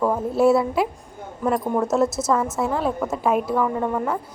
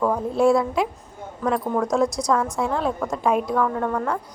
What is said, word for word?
పెట్టుకోవాలి. లేదంటే మనకు ముడతలు వచ్చే ఛాన్స్ అయినా లేకపోతే టైట్గా ఉండడం వల్ల